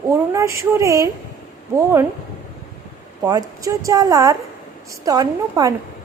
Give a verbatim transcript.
অরুণাসুরের বোন বজ্রজ্বালার স্তন্যপান